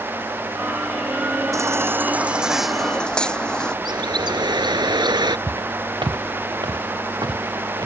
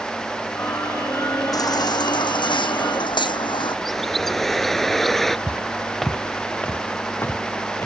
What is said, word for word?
(no speech)